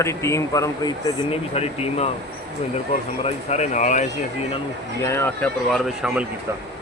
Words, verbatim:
ਸਾਡੀ ਟੀਮ ਪਰਮਪ੍ਰੀਤ ਤੇ ਜਿੰਨੀ ਵੀ ਸਾਡੀ ਟੀਮ ਆ ਭੁਪਿੰਦਰ ਕੌਰ ਸਮਰਾ ਜੀ ਸਾਰੇ ਨਾਲ ਆਏ ਸੀ। ਅਸੀਂ ਇਹਨਾਂ ਨੂੰ ਮੈਂ ਆਖਿਆ ਪਰਿਵਾਰ ਵਿੱਚ ਸ਼ਾਮਲ ਕੀਤਾ।